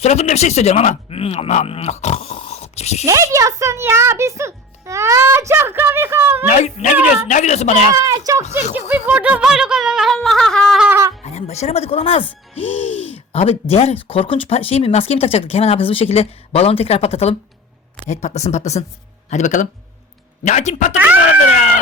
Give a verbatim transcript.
Suratımda bir şey hissediyorum ama. Ne diyorsun ya? Bir su... Aa, çok komik olmuş. Ne, ne gülüyorsun? Ne gülüyorsun bana ya? Aa, çok çirkin bir burnum var o kadar. Allah. Anam başaramadık, olamaz. Hii. Abi diğer korkunç şey mi, maske mi takacaktık? Hemen abi hızlı bir şekilde balonu tekrar patlatalım. Evet, patlasın patlasın. Hadi bakalım. Ya kim patlatıyor balonları ya?